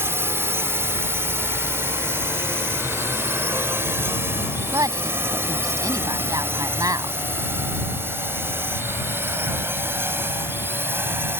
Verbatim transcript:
But it didn't put just anybody out right loud.